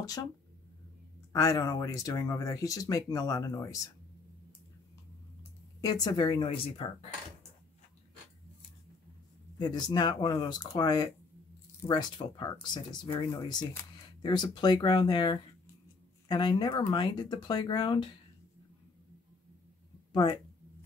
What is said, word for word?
Chum? I don't know what he's doing over there. He's just making a lot of noise. It's a very noisy park. It is not one of those quiet, restful parks. It is very noisy. There's a playground there, and I never minded the playground, but